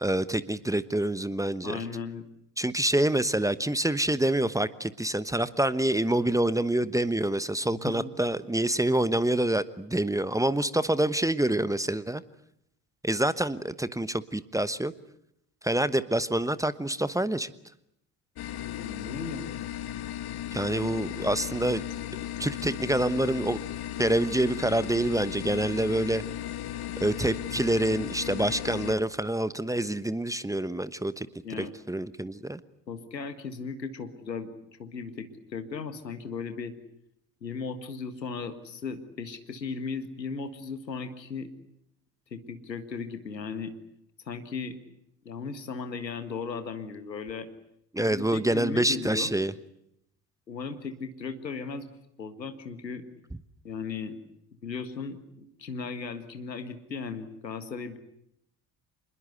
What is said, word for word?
eee, teknik direktörümüzün bence. Aynen. Çünkü şeye mesela kimse bir şey demiyor fark ettiysen. Taraftar niye Immobile oynamıyor demiyor mesela. Sol Hı hı. kanatta niye Semih oynamıyor da da- demiyor. Ama Mustafa da bir şey görüyor mesela. E zaten e, takımın çok bir iddiası yok. Fener deplasmanına tak Mustafa ile çıktı. Aynen ya. Yani bu aslında Türk teknik adamların o verebileceği bir karar değil bence. Genelde böyle e, tepkilerin, işte başkanların falan altında ezildiğini düşünüyorum ben çoğu teknik Ya direktörün ülkemizde. Solskjaer kesinlikle çok güzel, çok iyi bir teknik direktör ama sanki böyle bir yirmi otuz yıl sonrası Beşiktaş'ın yirmi yirmi otuz yıl sonraki teknik direktörü gibi yani sanki yanlış zamanda gelen doğru adam gibi böyle Evet, bu izleyecek genel gibime Beşiktaş geliyor. şeyi. Umarım teknik direktör yemez bu futbolcular çünkü yani biliyorsun kimler geldi kimler gitti yani Galatasaray